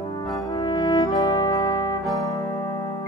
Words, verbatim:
(no speech)